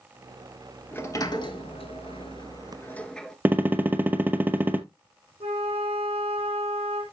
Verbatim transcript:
(no speech)